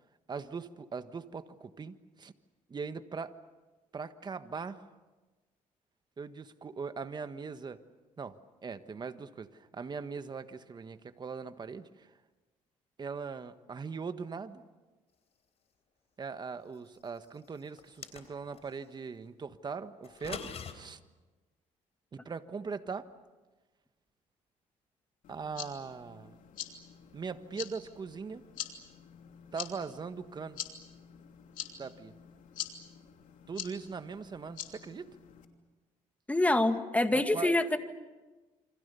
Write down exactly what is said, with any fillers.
as duas, as duas portas com cupim, e ainda para acabar, eu disco, a minha mesa, não, é, tem mais duas coisas, a minha mesa lá, que é a escrivaninha, que é colada na parede, ela arriou do nada, é, a, os, as cantoneiras que sustentam ela na parede entortaram o ferro, e para completar, a minha pia das cozinhas tá vazando o cano da pia. Tudo isso na mesma semana. Você acredita? Não, é bem difícil.